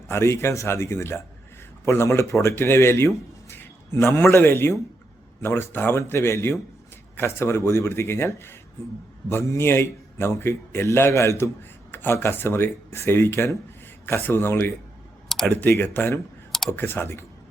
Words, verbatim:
അറിയിക്കാൻ സാധിക്കുന്നില്ല. അപ്പോൾ നമ്മുടെ പ്രൊഡക്റ്റിൻ്റെ വാല്യൂ, നമ്മുടെ വാല്യൂ, നമ്മുടെ സ്ഥാപനത്തിൻ്റെ വാല്യൂ കസ്റ്റമർ ബോധ്യപ്പെടുത്തി കഴിഞ്ഞാൽ ഭംഗിയായി നമുക്ക് എല്ലാ കാലത്തും ആ കസ്റ്റമറെ സേവിക്കാനും കസ്റ്റമർ നമ്മൾ അടുത്തേക്ക് എത്താനും ഒക്കെ സാധിക്കും.